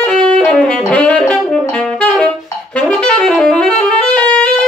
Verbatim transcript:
(no speech)